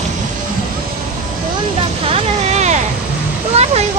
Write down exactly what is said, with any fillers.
그럼 나 가네. 또 와서 이거